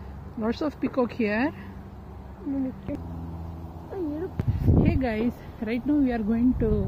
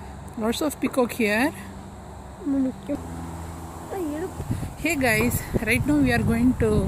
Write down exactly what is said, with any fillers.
Lots of peacock here. Hey guys, right now we are going to